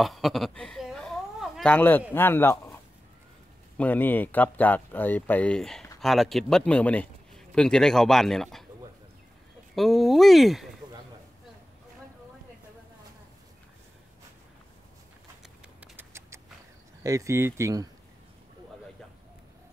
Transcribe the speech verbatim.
จางเลิกงานแล้วมื้อนี้กลับจากไอ้ไปภารกิจเบิดมือมื้อนี้เพิ่งที่ได้เข้าบ้านนี่ล่ะโอ้ยไอ้สีจริง